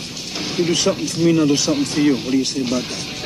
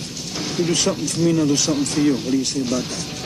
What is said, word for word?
You do something for me, and I'll do something for you. What do you say about that?